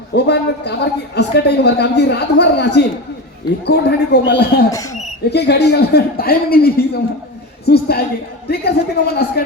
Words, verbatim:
ओबान काबर की अस्का टाइम वर काम की रात भर नाचिन एको ढाडी कोमला एके घड़ी टाइम नहीं मिली सुस्त आगे ठीक है सती को मन अस्का